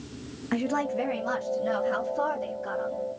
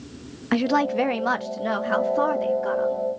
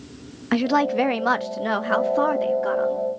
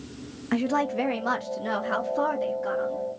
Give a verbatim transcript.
I should like very much to know how far they've got on.